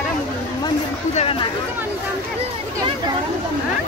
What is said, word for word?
मंदिर पूजा करना